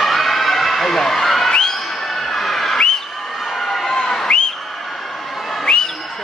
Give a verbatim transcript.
Ahí va.